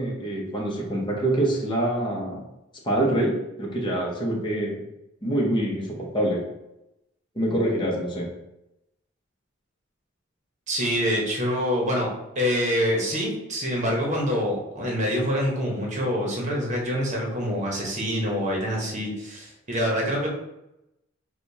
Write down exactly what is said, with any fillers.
eh, cuando se compra, creo que es la espada del rey, creo que ya se vuelve muy, muy insoportable. Tú me corregirás, no sé. Sí, de hecho, bueno, eh, sí, sin embargo, cuando en medio juegan como mucho, siempre les ven Jones algo como asesino o vainas así, y la verdad que lo